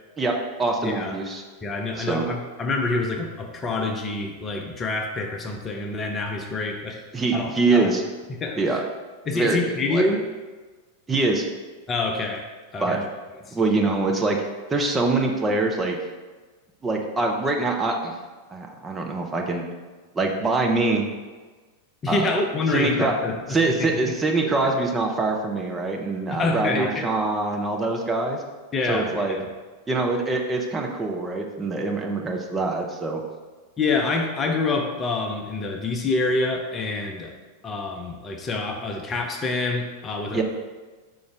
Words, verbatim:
Yep, Austin Yeah. Matthews. Yeah, I know I know, So I I remember he was, like, a a prodigy, like, draft pick or something, and then now he's great, but I He don't he I don't is. yeah. Yeah. Is he is he Very, like Canadian? he is. Oh, okay. Okay. But, well, you know, it's like, there's so many players, like like, uh, right now, I I I don't know if I can like, by me, Yeah, I uh, was wondering Sidney about Cro that. Sid Sid Sidney Crosby's not far from me, right? And, uh, Brad Okay. Marchand, all those guys. So Yeah, it's like, yeah. you know, it it's kinda cool, right? In the in in regards to that, so Yeah, I I grew up, um, in the DC area, and, um, like, so I I was a Caps fan, uh, with a Yep.